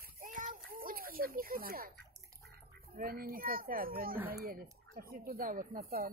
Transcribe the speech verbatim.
Утку что-то не хотят. Они не хотят, же они наелись. Пошли туда вот на